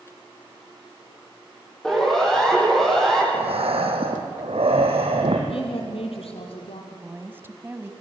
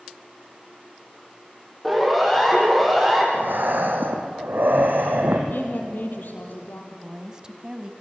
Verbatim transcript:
They have nature sound backgrounds to fairly